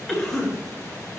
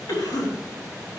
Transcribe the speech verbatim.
(no speech)